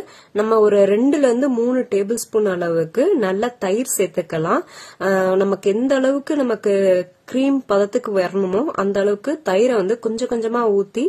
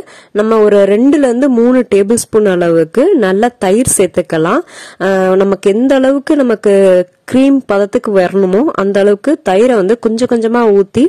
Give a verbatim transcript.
நம்ம ஒரு ரெண்டுல இருந்து மூணு டேபிள் ஸ்பூன் அளவுக்கு நல்ல தயிர் சேர்த்துக்கலாம். நமக்கு எந்த அளவுக்கு நமக்கு கிரீம் பதத்துக்கு வரணுமோ அந்த அளவுக்கு தயிரை வந்து கொஞ்சம் கொஞ்சமா ஊத்தி